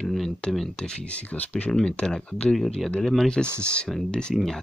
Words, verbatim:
prevalentemente fisico, specialmente nella categoria delle manifestazioni designate